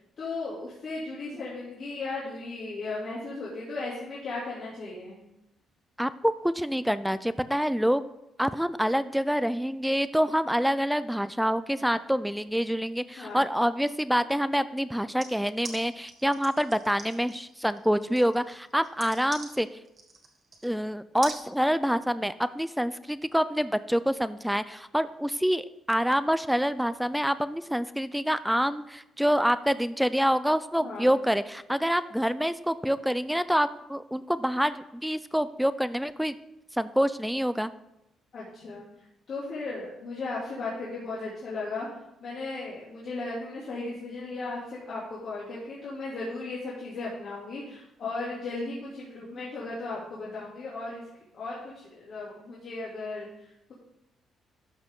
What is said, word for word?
तो उससे जुड़ी शर्मिंदगी या दूरी अ, महसूस होती है, तो ऐसे में क्या करना चाहिए? आपको कुछ नहीं करना चाहिए, पता है लोग, अब हम अलग जगह रहेंगे तो हम अलग अलग भाषाओं के साथ तो मिलेंगे जुलेंगे। और हाँ। ऑब्वियस सी बात है, हमें अपनी भाषा कहने में या वहां पर बताने में संकोच भी होगा। आप आराम से अ, और सरल भाषा में अपनी संस्कृति को अपने बच्चों को समझाएं। और उसी आराम और सरल भाषा में आप अपनी संस्कृति का आम जो आपका दिनचर्या होगा उसमें उपयोग हाँ। करें। अगर आप घर में इसको उपयोग करेंगे ना, तो आप उनको बाहर भी इसको उपयोग करने में कोई संकोच नहीं होगा। अच्छा, तो फिर मुझे आपसे बात करके बहुत अच्छा लगा। मैंने मुझे लगा कि मैंने सही डिसीजन लिया आपसे आपको कॉल करके, तो मैं ज़रूर ये सब चीज़ें अपनाऊंगी और जल्दी कुछ इम्प्रूवमेंट होगा तो आपको बताऊंगी। और इस और कुछ अ, मुझे अगर